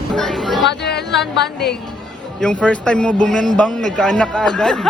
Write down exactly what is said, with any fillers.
Father and son bonding. Yung first time mo bumimbang, nagkaanak ka agad.